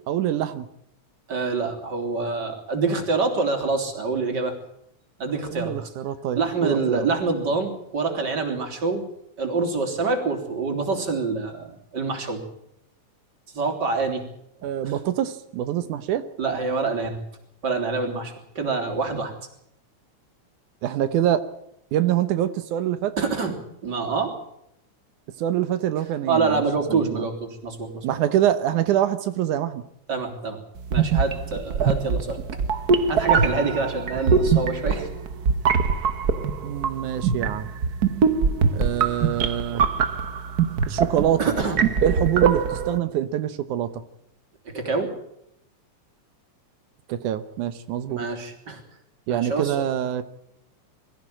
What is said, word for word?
اقول اللحمه. آه لا، هو اديك اختيارات ولا خلاص اقول الاجابه؟ اديك قول اختيارات. الاختيارات طيب، لحم قول ال- اختيارات. لحم الضان، ورق العنب المحشو، الارز والسمك، والف- والبطاطس ال- المحشوه. تتوقع اني؟ آه بطاطس بطاطس محشيه. لا، هي ورق العنب. ورق العنب المحشو. كده واحد واحد. احنا كده يا ابني، هو انت جاوبت السؤال اللي فات؟ ما اه السؤال اللي فات اللي هو كان اه ايه؟ لا لا، ما معلش جاوبتوش ما ثانيه. جاوبتوش مظبوط ما مظبوط. احنا كده احنا كده واحد صفر زي ما احنا. تمام تمام ماشي. هات هات يلا سؤالك. هات حاجه في الهادي كده عشان نقلل الصعوبه شويه. ماشي يا عم. آه... الشوكولاته، ايه الحبوب اللي بتستخدم في انتاج الشوكولاته؟ الكاكاو. كاكاو، ماشي مظبوط. ماشي يعني ماشي. بص، كده